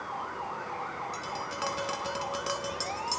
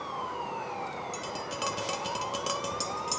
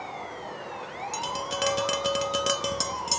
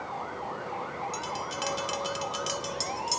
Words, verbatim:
(no speech)